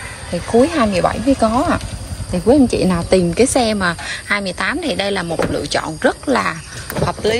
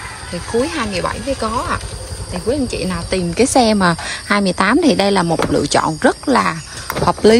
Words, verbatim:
thì cuối hai mươi bảy mới có à. Thì quý anh chị nào tìm cái xe mà hai mươi tám thì đây là một lựa chọn rất là hợp lý.